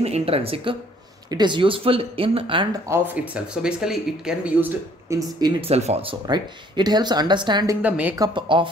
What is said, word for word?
intrinsic, it is useful in and of itself. So basically it can be used in, in itself also, right? It helps understanding the makeup of